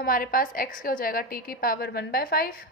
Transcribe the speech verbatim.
हमारे पास x क्या हो जाएगा, t की पावर वन बाई फाइव